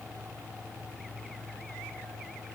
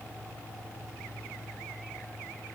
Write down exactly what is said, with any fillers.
(no speech)